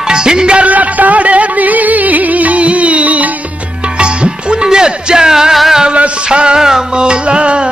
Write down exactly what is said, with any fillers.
సింగర్లతాడే నీ ఉన్యచ్చ వస మౌలా